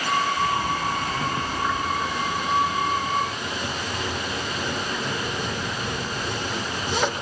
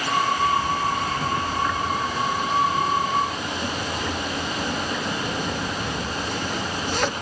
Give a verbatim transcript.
(no speech)